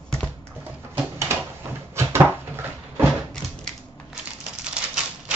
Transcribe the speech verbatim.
(no speech)